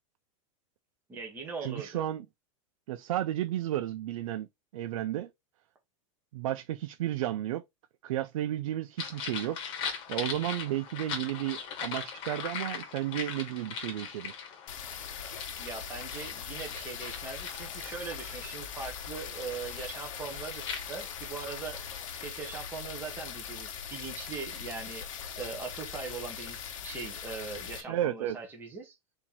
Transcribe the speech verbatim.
Ya yine Çünkü olurdu. şu an ya sadece biz varız bilinen evrende. Başka hiçbir canlı yok. Kıyaslayabileceğimiz hiçbir şey yok. Ya o zaman belki de yeni bir amaç çıkardı ama sence ne gibi bir şey değişirdi? Ya bence yine bir şey değişmezdi. Çünkü şöyle düşün. Şimdi farklı e, yaşam formları da çıktı. Ki bu arada tek yaşam formları zaten bildiğimiz bilinçli yani e, akıl sahibi olan bir şey e, yaşam Evet, formları evet. sadece biziz.